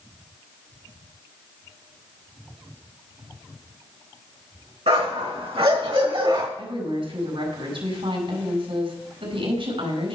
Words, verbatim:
Everywhere through the records, we find evidences that the ancient Irish